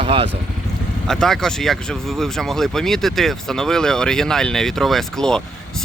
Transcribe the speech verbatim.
газу. А також, як ви вже могли помітити, встановили оригінальне вітрове скло